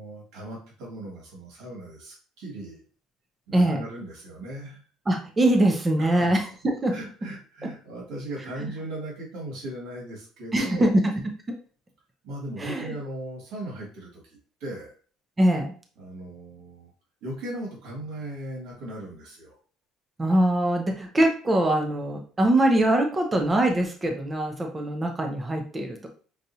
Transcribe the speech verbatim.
溜まってたものがそのサウナですっきりなくなええ。るんですよね。あ、いいですね。はい。私が単純なだけかもしれないですけど。まあ、でもほんとにあの、サウナ入ってる時って、ええ。あの、余計なこと考えなくなるんですよ。ああ、で、結構あの、あんまりやることないですけどね、あそこの中に入っていると。